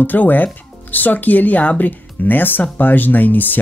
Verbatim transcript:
o app, só que ele abre nessa página inicial